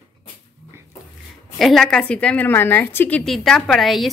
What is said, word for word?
Es la casita de mi hermana, es chiquitita para ella.